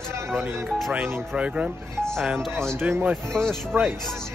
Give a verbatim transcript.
running training program, and I'm doing my first race